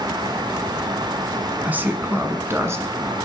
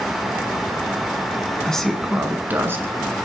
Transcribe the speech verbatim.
I see a cloud of dust.